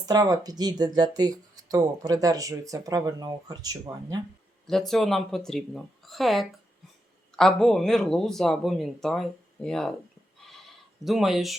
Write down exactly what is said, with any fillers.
страва підійде для тих, хто придержується правильного харчування. Для цього нам потрібно хек, або мерлуза, або мінтай. Я думаю, що